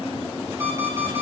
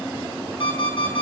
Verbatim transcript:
(no speech)